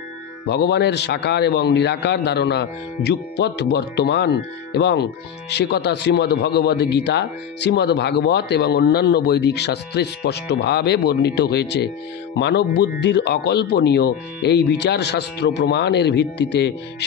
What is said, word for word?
ভগবানের সাকার এবং নিরাকার ধারণা যুগপৎ বর্তমান এবং সে কথা শ্রীমদ্ ভগবদ্ গীতা, শ্রীমদ্ ভাগবত এবং অন্যান্য বৈদিক শাস্ত্রে স্পষ্টভাবে বর্ণিত হয়েছে। মানব বুদ্ধির অকল্পনীয় এই বিচারশাস্ত্র প্রমাণের ভিত্তিতে